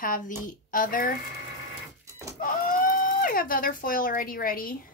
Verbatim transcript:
have the other, oh, I have the other foil already ready.